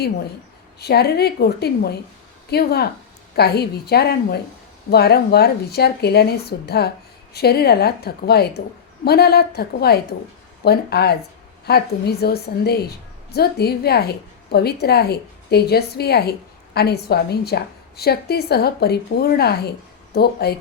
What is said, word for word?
मुळे, शारीरिक गोष्टींमुळे किंवा काही विचारांमुळे वारंवार विचार केल्याने सुद्धा शरीराला थकवा येतो, मनाला थकवा येतो. पण आज हा तुम्ही जो संदेश, जो दिव्य आहे, पवित्र आहे, तेजस्वी आहे आणि स्वामींच्या शक्तीसह परिपूर्ण आहे, तो ऐक